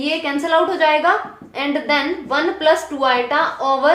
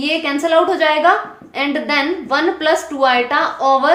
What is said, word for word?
ये cancel out हो जाएगा and then one plus two iota over